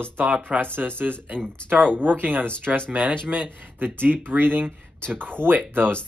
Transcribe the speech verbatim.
thought processes and start working on the stress management, the deep breathing to quit those